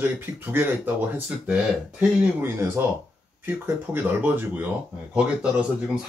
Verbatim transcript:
여기 픽 두 개가 있다고 했을 때 테일링으로 인해서 피크의 폭이 넓어지고요. 거기에 따라서 지금